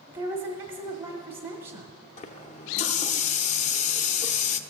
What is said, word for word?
There was an excellent one for Snapshot.